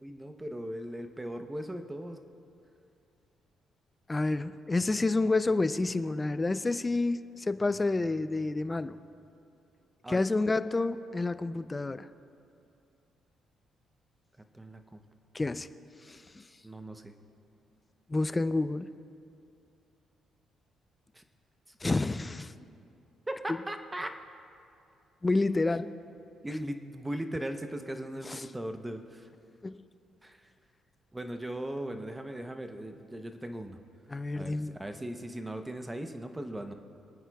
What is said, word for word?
Uy, no, pero el, el peor hueso de todos. A ver, este sí es un hueso huesísimo, la verdad, este sí se pasa de, de, de malo. A ¿Qué ver, hace un gato en la computadora? gato en la compu. ¿Qué hace? No, no sé. Busca en Google. Muy literal. Y li- muy literal, sepas que hace en el computador de... Bueno, yo, bueno, déjame, déjame, ver, eh, ya yo te tengo uno. A A ver, ver, si- dime. a ver si, si, si no lo tienes ahí, si no, pues lo ano.